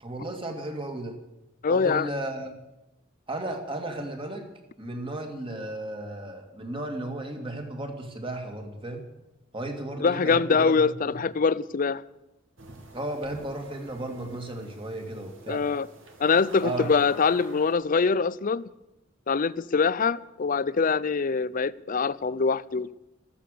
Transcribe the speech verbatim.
طب والله صعب، حلو قوي ده. اه طب يا عم. ولا انا انا خلي بالك من نوع ال من النوع اللي هو ايه، بحب برضو السباحه برضو، فاهم؟ هوايتي برضو ايه، سباحه بحب جامده قوي يا اسطى، انا كده. بحب برضه السباحه. اه بحب اروح فاهمني بلبط مثلا شويه كده وبتاع. آه. انا يا اسطى كنت اه بتعلم من وانا صغير اصلا، اتعلمت السباحه وبعد كده يعني بقيت اعرف اعوم لوحدي